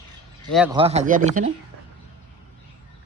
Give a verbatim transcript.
এয়া ঘৰ হাজিৰা দিছেনে?